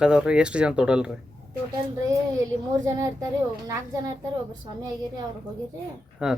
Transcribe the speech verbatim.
ಅದಾವ್ರಿ. ಎಷ್ಟು ಜನ ಟೋಟಲ್ ರೀ? ಟೋಟಲ್ ರೀ ಇಲ್ಲಿ ಮೂರು ಜನ ಇರ್ತಾರೆ, ನಾಲ್ಕು ಜನ ಇರ್ತಾರೆ. ಒಬ್ರು ಸ್ವಾಮಿ ಆಗಿರಿ, ಅವ್ರು ಹೋಗಿರಿ. ಹಾಂ